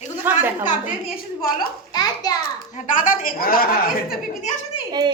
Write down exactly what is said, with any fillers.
এগুলো কাজে নিয়ে এসেছি বলো দাদা দাদা এগুলো দাদা নিয়ে এসেছে পিপি নিয়ে আসেনি।